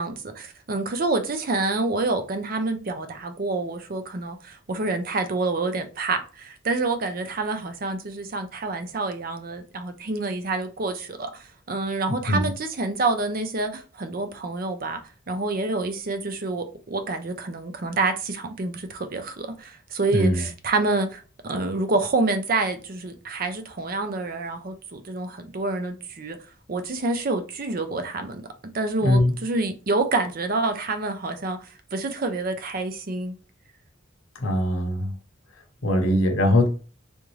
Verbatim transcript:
样子。嗯，可是我之前我有跟他们表达过，我说可能我说人太多了，我有点怕。但是我感觉他们好像就是像开玩笑一样的，然后听了一下就过去了。嗯，然后他们嗯之前叫的那些很多朋友吧，然后也有一些就是我我感觉可能可能大家气场并不是特别合，所以嗯他们呃如果后面再就是还是同样的人，然后组这种很多人的局，我之前是有拒绝过他们的，但是我嗯。就是有感觉到他们好像不是特别的开心。啊，我理解。然后